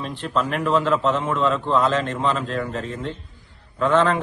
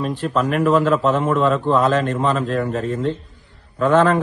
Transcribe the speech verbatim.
నుంచి పన్నెండు వందల పదమూడు వరకు ఆలయ నిర్మాణం చేయడం జరిగింది. ప్రధానంగా